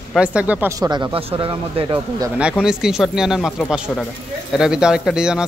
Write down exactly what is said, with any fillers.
Price থাকবে পাঁচশো টাকা, পাঁচশো টাকার মধ্যে এটাও পেয়ে যাবেন। এখন স্ক্রিনশট নিয়ে আনেন মাত্র পাঁচশো টাকা। এটার ভিতরে আরেকটা ডিজাইন